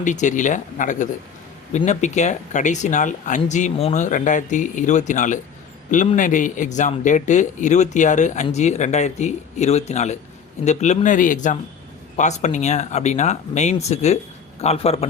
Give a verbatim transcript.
பாண்டிச்சேரியில் நடக்குது. விண்ணப்பிக்க கடைசி நாள் அஞ்சு மூணு ரெண்டாயிரத்தி இருபத்தி நாலு. ப்ரிலிமினரி எக்ஸாம் டேட்டு இருபத்தி ஆறு அஞ்சு ரெண்டாயிரத்தி இருபத்தி நாலு. இந்த ப்ரிலிமினரி எக்ஸாம் பாஸ் பண்ணிங்க அப்படின்னா மெயின்ஸுக்கு கால் ஃபார் பண்ணி